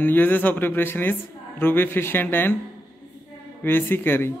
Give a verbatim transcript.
Uses of preparation is Ruby, efficient and Vesi curry.